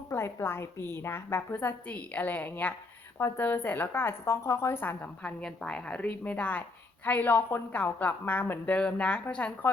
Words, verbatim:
ปลายปลายปีนะแบบพฤศจิกอะไรอย่างเงี้ยพอเจอเสร็จแล้วก็อาจจะต้องค่อยๆสานสัมพันธ์กันไปค่ะรีบไม่ได้ใครรอคนเก่ากลับมาเหมือนเดิมนะเพราะฉะนั้นค่